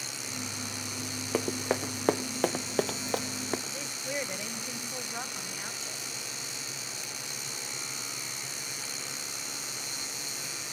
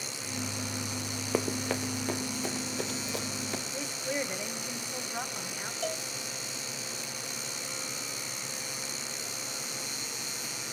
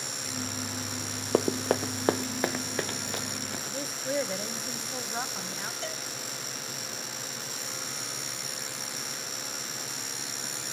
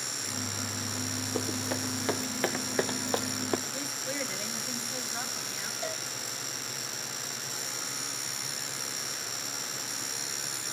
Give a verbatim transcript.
It's weird that anything's so rough on the outside.